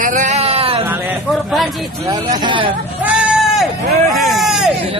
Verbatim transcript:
Korban siji. Hei.